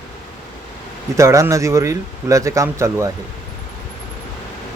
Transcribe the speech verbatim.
इथं अढाण नदीवरील पुलाचे काम चालू आहे.